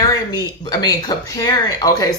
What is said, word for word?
Comparing me, I mean, comparing, okay,